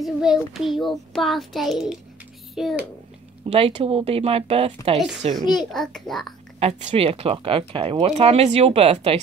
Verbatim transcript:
It will be your birthday soon. Later will be my birthday it's soon. It's three o'clock. At three o'clock, okay. What time is your birthday